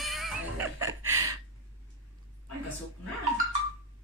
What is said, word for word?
Ay, kasok na.